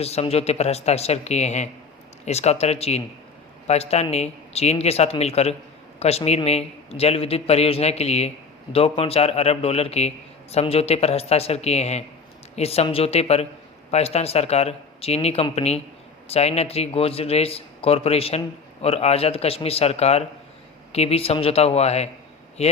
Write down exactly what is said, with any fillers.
समझौते पर हस्ताक्षर किए हैं? इसका उत्तर है चीन। पाकिस्तान ने चीन के साथ मिलकर कश्मीर में जल विद्युत परियोजना के लिए दो पॉइंट चार अरब डॉलर के समझौते पर हस्ताक्षर किए हैं। इस समझौते पर पाकिस्तान सरकार चीनी company China three Godrej corporation और आज़ाद कश्मीर सरकार के बीच समझौता हुआ है।